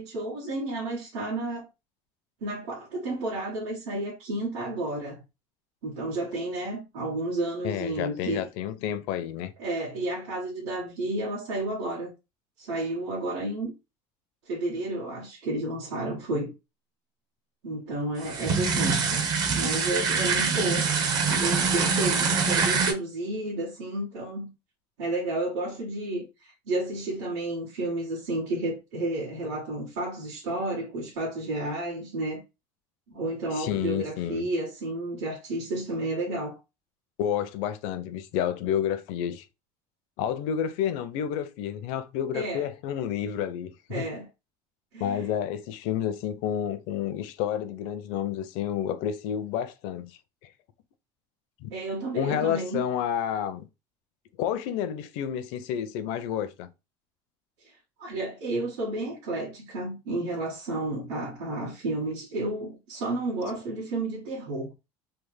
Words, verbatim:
Chosen, ela está na, na quarta temporada, vai sair a quinta agora. Então já tem, né, alguns anos. É, já tem, que... já tem um tempo aí, né? É, e a Casa de Davi, ela saiu agora. Saiu agora em fevereiro, eu acho, que eles lançaram, foi. Então é, é recente. Mas é, é muito boa. Bem produzida, assim, então é legal. Eu gosto de, de assistir também filmes, assim, que re, re, relatam fatos históricos, fatos reais, né? Ou então autobiografia, assim, de artistas também é legal. Gosto bastante de autobiografias. Autobiografia não, biografia, né? Autobiografia é, é um livro ali. É. Mas é, esses filmes, assim, com, com história de grandes nomes, assim, eu aprecio bastante. É, eu também. Com relação também. a... Qual gênero de filme, assim, você mais gosta? Olha, eu sou bem eclética em relação a, a filmes. Eu só não gosto de filme de terror.